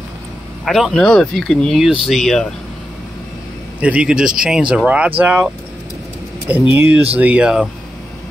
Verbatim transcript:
I don't know if you can use the, uh, if you can just change the rods out and use the, uh,